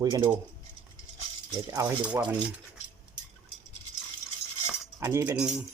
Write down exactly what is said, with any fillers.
คุยกันดูเดี๋ยวจะเอาให้ดูว่ามันอันนี้เป็น